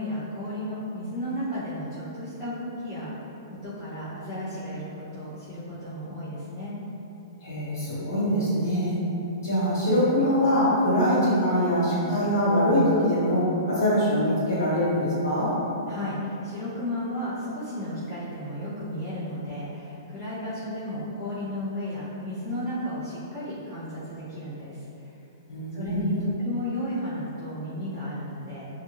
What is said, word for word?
や氷の水の中でのちょっとした動きや音からアザラシがいることを知ることも多いですね。へえ、すごいんですね。じゃあ、白クマは暗い時間や視界が悪い時でもアザラシを見つけられるんですか？はい、白クマは少しの光でもよく見えるので、暗い場所でも氷の上や水の中をしっかり観察できるんです。うーそれにとん。ても良い鼻と耳があるので、